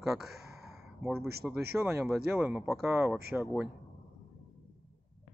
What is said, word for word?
как, может быть, что-то еще на нем доделаем, но пока вообще огонь.